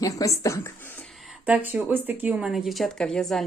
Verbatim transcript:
Якось так. Так що ось такі у мене, дівчатка, в'язальні